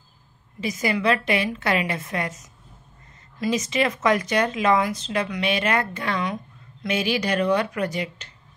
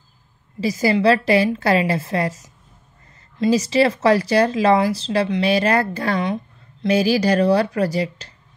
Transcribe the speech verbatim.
December tenth Current Affairs. Ministry of Culture launched the Mera Gaon Meri Dharohar project.